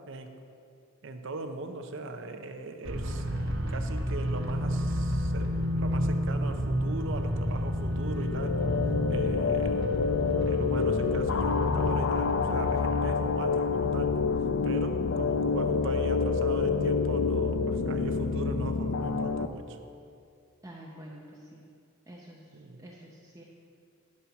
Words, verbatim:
en, en todo el mundo, o sea, eh, es casi que lo más, lo más cercano al futuro, a los trabajos futuros y tal. Eh, el humano se queda sin computadora y tal, o sea, la gente es informática como tal, pero como Cuba es un país atrasado en el tiempo, no, o sea, ahí el futuro no, no importa mucho. Ah, bueno, pues sí, eso es, eso es cierto.